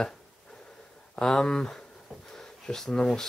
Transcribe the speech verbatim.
Um, just a normal